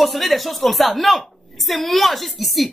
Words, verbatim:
construire des choses comme ça. Non, c'est moi jusqu'ici.